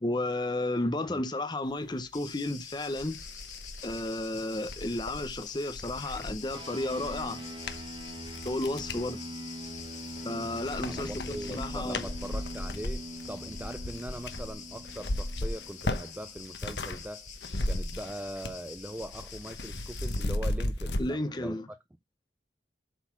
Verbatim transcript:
والبطل بصراحه مايكل سكوفيلد فعلا آه اللي عمل الشخصيه بصراحه اداها بطريقه رائعه هو الوصف برضه. فلا المسلسل ده بصراحه لما اتفرجت عليه. طب انت عارف ان انا مثلا اكتر شخصيه كنت بحبها في المسلسل ده كانت بقى اللي هو اخو مايكل سكوفيلد اللي هو لينكولن. لينكولن